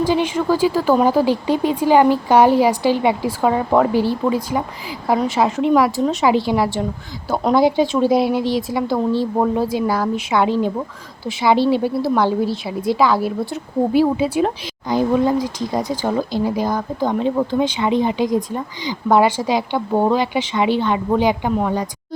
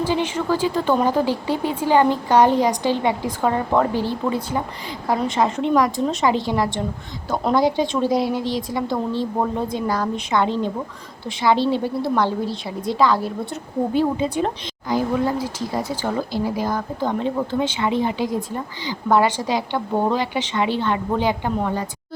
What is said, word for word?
জানিয়ে শুরু করছি। তো তোমরা তো দেখতেই পেয়েছিলে আমি কাল হেয়ারস্টাইল প্র্যাকটিস করার পর বেরিয়ে পড়েছিলাম, কারণ শাশুড়ি মার জন্য শাড়ি কেনার জন্য। তো ওনাকে একটা চুড়িদার এনে দিয়েছিলাম, তো উনি বললো যে না আমি শাড়ি নেব। তো শাড়ি নেবে কিন্তু মালবেরি শাড়ি, যেটা আগের বছর খুবই উঠেছিল। আমি বললাম যে ঠিক আছে চলো এনে দেওয়া হবে। তো আমি প্রথমে শাড়ি হাটে গেছিলাম, বারাসাতে একটা বড় একটা শাড়ির হাট বলে একটা মল আছে।